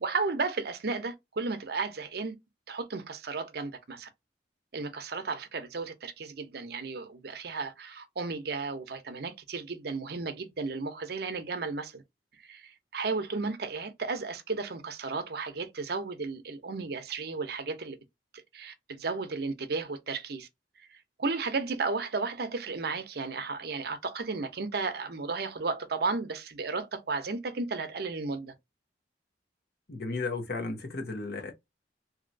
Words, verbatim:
وحاول بقى في الأثناء ده كل ما تبقى قاعد زهقان تحُط مكسرات جنبك مثلًا، المكسرات على فكرة بتزوّد التركيز جدًا يعني وبيبقى فيها أوميجا وفيتامينات كتير جدًا مهمة جدًا للمُخ زي العين الجمل مثلًا، حاول طول ما أنت قاعد تقزقز كده في مكسرات وحاجات تزوّد ال الأوميجا ثري والحاجات اللي بت بتزوّد الانتباه والتركيز، كل الحاجات دي بقى واحدة، واحدة هتفرق معاك يعني أح يعني أعتقد إنّك أنت الموضوع هياخد وقت طبعًا، بس بإرادتك وعزيمتك أنت اللي هتقلل المدة. جميلة أوي فعلًا فكرة ال